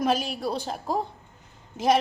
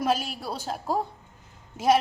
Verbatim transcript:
maligo usa ko. Diha